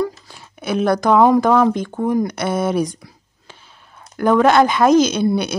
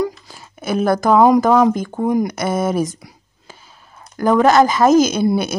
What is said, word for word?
الطعام طبعا بيكون رزق. لو رأى الحي ان